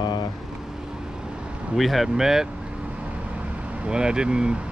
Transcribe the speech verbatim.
Uh, we had met when I didn't